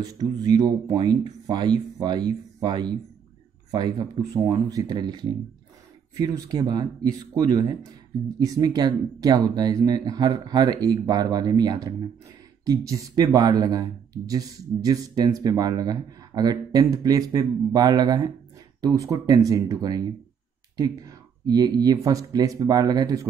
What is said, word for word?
To zero point five five five five up to so on उसी तरह लिख लेंगे। फिर उसके बाद इसको जो है इसमें क्या क्या होता है, इसमें हर हर एक बार वाले में याद रखना कि जिस पे बार लगा है, जिस जिस टेंस पे बार लगा है, अगर टेंथ प्लेस पे बार लगा है तो उसको टेन से इंटू करेंगे। ठीक, ये ये फर्स्ट प्लेस पे बार लगा है तो इसको